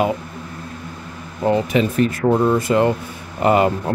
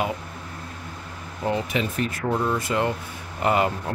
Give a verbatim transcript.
well, ten feet shorter or so. Um, I'm